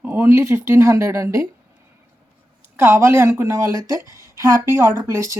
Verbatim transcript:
Only fifteen hundred అండి. కావాలి అనుకున్న వాళ్ళైతే హ్యాపీగా ఆర్డర్ ప్లేస్